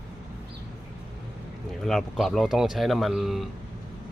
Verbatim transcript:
นี่เวลาประกอบเราต้องใช้น้ำมัน